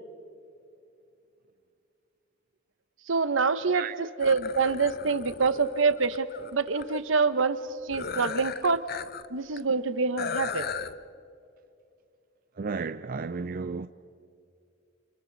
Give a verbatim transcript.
So now she has just uh, done this thing because of peer pressure, but in future, once she's not been caught, this is going to be her habit. Right. I mean, you